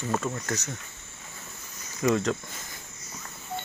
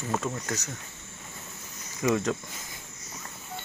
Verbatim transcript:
মোটামুটি আছে রোজ